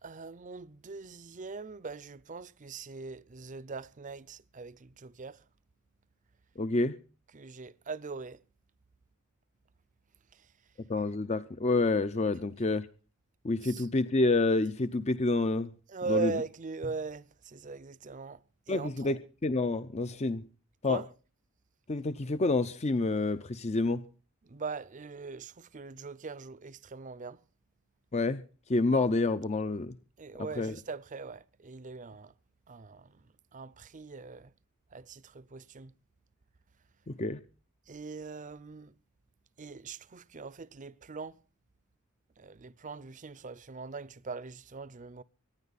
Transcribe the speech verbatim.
Euh, mon deuxième, bah, je pense que c'est The Dark Knight avec le Joker, Ok. que j'ai adoré. Attends, The Dark. Ouais, ouais, je vois. Donc, euh, où il fait tout péter, euh, il fait tout péter dans, dans Ouais, le. avec les... Ouais, c'est ça exactement. Et Ouais, en qu'est-ce que t'as trois... kiffé dans, dans ce film? Quoi? Enfin, t'as t'as kiffé quoi dans ce film euh, précisément? Bah, euh, je trouve que le Joker joue extrêmement bien. Ouais. Qui est mort d'ailleurs pendant le. Et ouais, Après. juste après, ouais. Et il a eu un, un, un prix euh, à titre posthume. Ok. Et, euh, et je trouve que en fait les plans, euh, les plans du film sont absolument dingues. Tu parlais justement du moment.